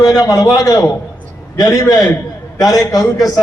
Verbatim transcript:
એને મળવા ગયો ગરીબે ત્યારે કહ્યું કે